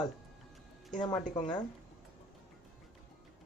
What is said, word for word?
இதை மாட்டிக்கோங்க.